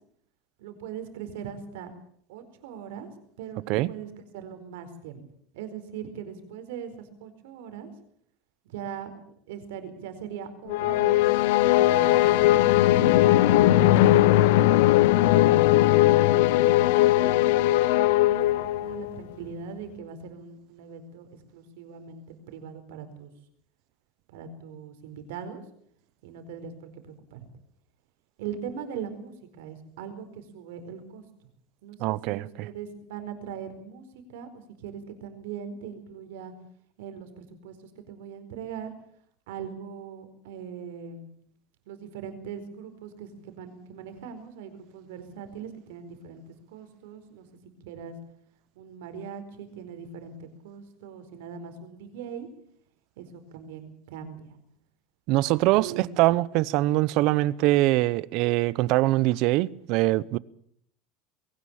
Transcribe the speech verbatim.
lo puedes crecer hasta ocho horas, pero okay. no puedes crecerlo más tiempo. Es decir, que después de esas ocho horas ya, estaría, ya sería la tranquilidad de que va a ser un, un evento exclusivamente privado para tus, para tus invitados y no tendrías por qué preocuparte. El tema de la música es algo que sube el costo. No sé okay, si okay. ustedes van a traer música o si quieres que también te incluya en los presupuestos que te voy a entregar algo, eh, los diferentes grupos que, que, man, que manejamos. Hay grupos versátiles que tienen diferentes costos. No sé si quieras un mariachi, tiene diferente costo, o si nada más un D J, eso también cambia. Nosotros estábamos pensando en solamente eh, contar con un D J. Eh,